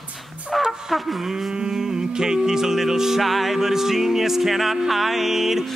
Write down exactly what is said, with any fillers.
Mm, Cake, he's a little shy, but his genius cannot hide.